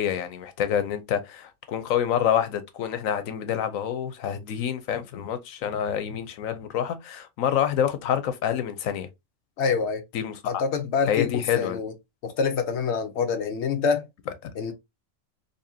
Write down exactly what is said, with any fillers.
يعني محتاجة ان انت تكون قوي مرة واحدة، تكون احنا قاعدين بنلعب اهو هاديين فاهم في الماتش، انا يمين شمال بالراحة، مرة واحدة باخد حركة في اقل من ثانية. ايوه ايوه. دي المصارعة. اعتقد بقى هي الكيك دي بوكس يعني حلوة. مختلفه تماما عن الحوار ده، لان انت ف-